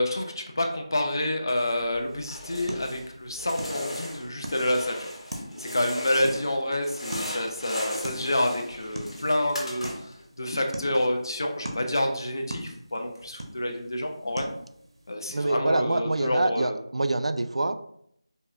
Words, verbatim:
Je trouve que tu peux pas comparer euh, l'obésité avec le simple envie de juste aller à la salle. C'est quand même une maladie en vrai, ça, ça, ça se gère avec euh, plein de, de facteurs différents. Je ne vais pas dire génétique, il ne faut pas non plus se foutre de la gueule des gens, en vrai. Euh, c'est non mais voilà, euh, moi il y en a, y a, moi il y en a des fois,